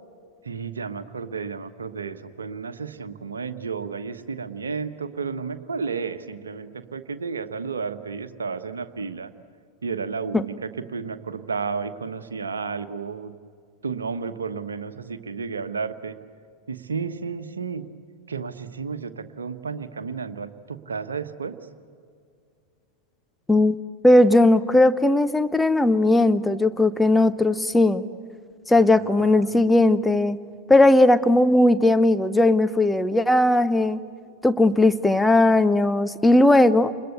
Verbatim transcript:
Sí, ya me acordé, ya me acordé. Eso fue en una sesión como de yoga y estiramiento, pero no me colé. Simplemente fue que llegué a saludarte y estabas en la fila y era la única que pues me acordaba y conocía algo, tu nombre por lo menos, así que llegué a hablarte. Y sí, sí, sí. ¿Qué más hicimos? Yo te acompañé caminando a tu casa después. Mm, Pero yo no creo que en ese entrenamiento, yo creo que en otros sí. O sea, ya como en el siguiente, pero ahí era como muy de amigos. Yo ahí me fui de viaje, tú cumpliste años y luego